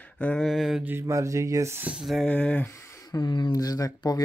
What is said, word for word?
Gdzieś bardziej jest, że tak powiem,